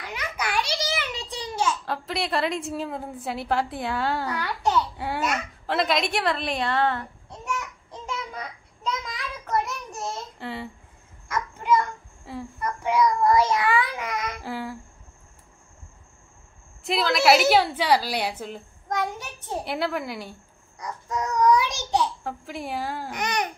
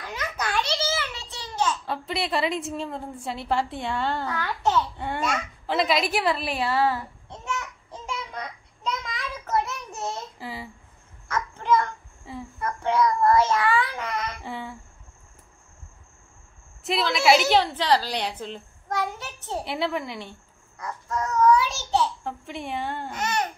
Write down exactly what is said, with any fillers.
ஆனா கரடி இருந்துச்சுங்க. அப்படியே கரடி சிங்கம் இருந்துச்சா? நீ பாத்தியா? பார்த்தேன். உன்னை கடிக்க வரலையா? இந்த இந்த இந்த மாடு கொடந்து அப்புறம் அப்புறம் யானை. சரி உன்னை கடிக்க வந்துச்சா வரலையா சொல்லு. வந்துச்சு. என்ன பண்ண நீ? அப்ப ஓடிட்டேன். அப்படியா?